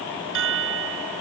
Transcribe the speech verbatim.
(no speech)